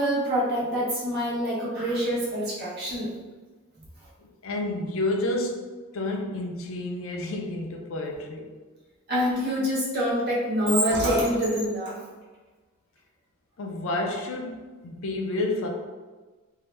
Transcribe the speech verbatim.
will protect that smile like a precious construction. And you just turn engineering into poetry. And you just turn technology into the love. What should be built